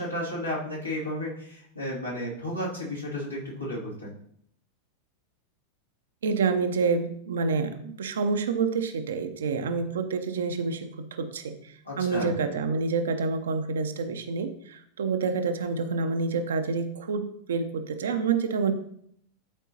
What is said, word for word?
সেটা আসলে আপনাকে এভাবে অ্যা মানে ভোগাচ্ছে বিষয়টা যদি একটু খুলে বলতেন? এটা আমি যে মানে সমস্যা বলতে সেটাই যে আমি প্রত্যেকটা জিনিসে বেশি খুঁত হচ্ছি। আমি আচ্ছা। নিজের কাজে, আমি নিজের কাজে আমার কনফিডেন্সটা বেশি নেই। তো দেখা যাচ্ছে আমি যখন আমার নিজের কাজের এই খুঁত বের করতে চাই, আমার যেটা মনে